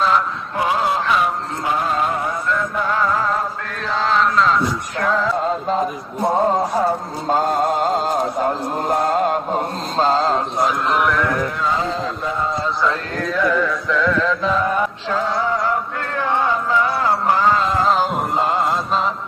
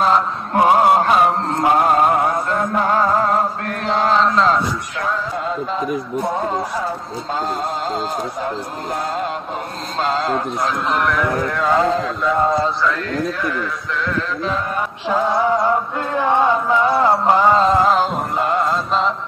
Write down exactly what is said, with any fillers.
মোহাম্মদ নাবিয়ানা মোহাম্মদ আল্লাহুম্মা সাল্লি আলা সাইয়্যিদিনা